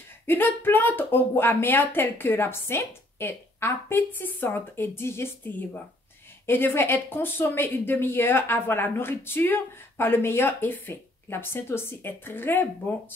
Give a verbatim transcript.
Une autre plante au goût amer telle que l'absinthe est appétissante et digestive et devrait être consommée une demi-heure avant la nourriture par le meilleur effet. L'absinthe aussi est très bon